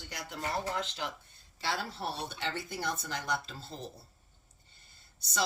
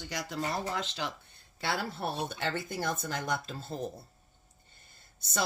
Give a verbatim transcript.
We got them all washed up, got them hauled, everything else, and I left them whole. So